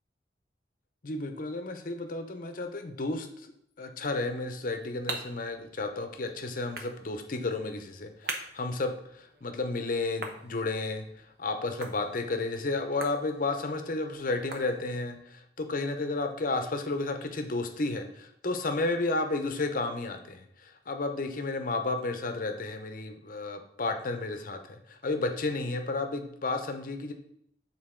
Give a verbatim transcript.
जी, बिल्कुल, अगर मैं सही बताऊँ तो मैं चाहता हूँ एक दोस्त अच्छा रहे मेरी सोसाइटी के अंदर, जैसे मैं चाहता हूँ कि अच्छे से हम सब दोस्ती करूँ मैं किसी से। हम सब मतलब मिलें, जुड़ें, आपस में बातें करें। जैसे और आप एक बात समझते हैं, जब सोसाइटी में रहते हैं, तो कहीं न कहीं अगर आपके आस-पास के लोगों के साथ आपकी अच्छी दोस्ती है, तो समय में भी आप एक-दूसरे के काम ही आते हैं। अब आप देखिए, मेरे माँ-बाप मेरे साथ रहते हैं, मेरी अ, पार्टनर मेरे साथ है। अभी बच्चे नहीं हैं, पर आप एक बात समझिए कि